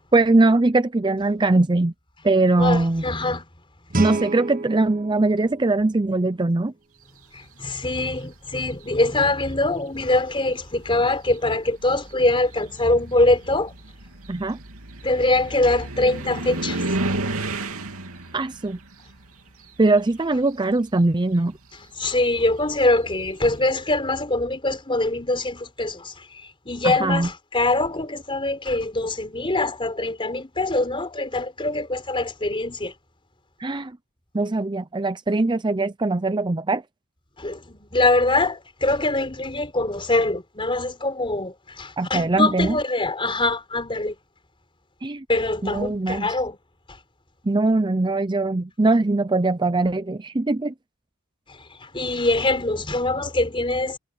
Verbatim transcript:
Pues no, fíjate que ya no alcancé, Ah, pero ajá. no sé, creo que la, la mayoría se quedaron sin boleto, ¿no? Sí, sí, estaba viendo un video que explicaba que para que todos pudieran alcanzar un boleto, Ajá. tendría que dar treinta fechas. Paso. Pero sí están algo caros también, ¿no? Sí, yo considero que, pues ves que el más económico es como de mil doscientos pesos. Y ya el más Ajá. caro creo que está de que doce mil hasta treinta mil pesos, ¿no? Treinta mil creo que cuesta la experiencia. ¡Ah! No sabía. La experiencia, o sea, ya es conocerlo como tal. La verdad, creo que no incluye conocerlo. Nada más es como, Hasta ay, no adelante, tengo ¿no? idea. Ajá, ándale. Pero está No muy manches. caro. No, no, no, yo no sé si no podría pagar ese. Y ejemplos, pongamos que tienes